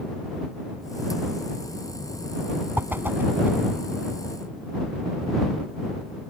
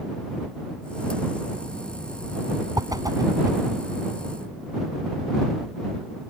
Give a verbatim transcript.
(no speech)